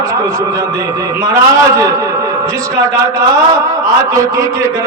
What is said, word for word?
को सुना दे महाराज जिसका डाका आतोकी के